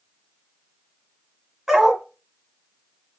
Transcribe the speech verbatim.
(no speech)